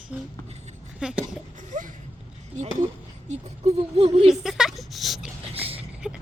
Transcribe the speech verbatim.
니 코, 니 콧구멍 보고 있어.